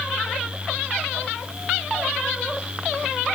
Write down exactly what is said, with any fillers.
(no speech)